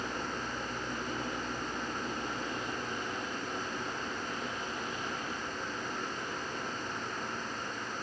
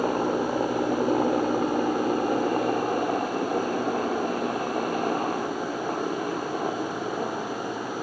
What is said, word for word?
(no speech)